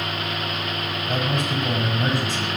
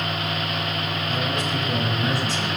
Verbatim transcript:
That must be an emergency.